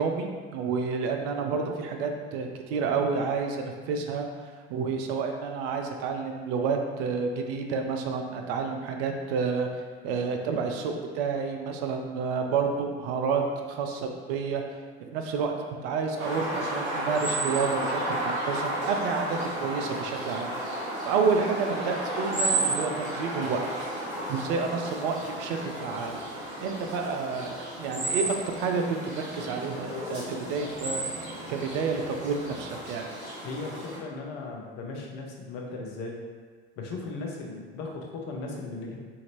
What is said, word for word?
يومي، ولأن أنا برضه في حاجات كتيرة أوي عايز أنفذها، وسواء إن أنا عايز أتعلم لغات جديدة مثلًا، أتعلم حاجات آآ تبع السوق بتاعي مثلًا، برضه مهارات خاصة بيّا، في نفس الوقت كنت عايز أروح مثلًا أمارس رياضة بشكل منتظم، أبني عادات كويسة بشكل عام. فأول حاجة بدأت فيها اللي هو تنظيم الوقت، وإزاي أنظم وقتي بشكل فعّال. أنت بقى يعني إيه أكتر حاجة كنت مركّز عليها أنت في بداية كبداية لتطوير نفسك يعني؟ هي الفكرة إن أنا بامشّي نفسي بمبدأ إزاي، باشوف الناس ال باخد خطوة الناس اللي